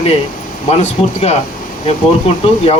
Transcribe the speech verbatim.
మనస్ఫూర్తిగా నేను కోరుకుంటూ